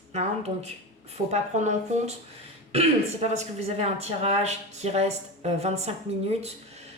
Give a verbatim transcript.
Hein, donc, faut pas prendre en compte, c'est pas parce que vous avez un tirage qui reste euh, vingt-cinq minutes